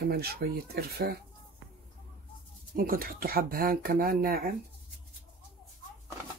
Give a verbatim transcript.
كمان شوية قرفة، ممكن تحطوا حبهان كمان ناعم.